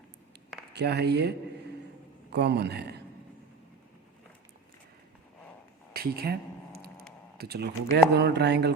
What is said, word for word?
क्या है ये, कॉमन है। ठीक है, तो चलो हो गया दोनों ट्रायंगल